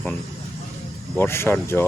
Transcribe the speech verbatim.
এখন বর্ষার জল